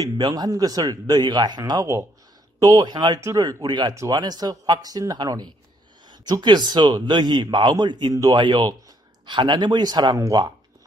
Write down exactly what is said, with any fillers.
명한 것을 너희가 행하고 또 행할 줄을 우리가 주 안에서 확신하노니 주께서 너희 마음을 인도하여 하나님의 사랑과